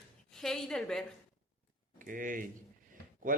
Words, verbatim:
Heidelberg. Ok. ¿Cuál